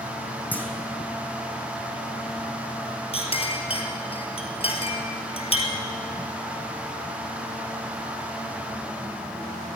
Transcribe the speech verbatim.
(no speech)